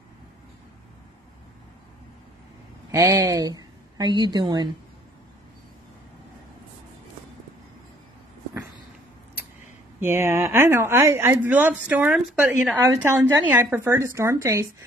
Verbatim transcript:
Hey, how you doing? Yeah, I know. I, I love storms, but, you know, I was telling Jenny I prefer to storm chase